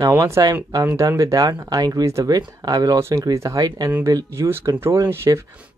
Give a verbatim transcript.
Now once I'm, I'm done with that, I increase the width, I will also increase the height, and will use Control and Shift